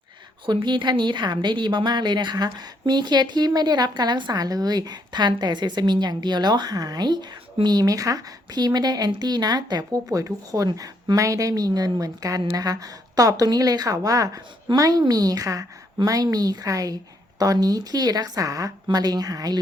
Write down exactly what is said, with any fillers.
คุณพี่ท่านนี้ถามได้ดีมากๆเลยนะคะมีเคสที่ไม่ได้รับการรักษาเลยทานแต่เซซามินอย่างเดียวแล้วหายมีไหมคะพี่ไม่ได้แอนตี้นะแต่ผู้ป่วยทุกคนไม่ได้มีเงินเหมือนกันนะคะตอบตรงนี้เลยค่ะว่าไม่มีค่ะไม่มีใครตอนนี้ที่รักษามะเร็งหาย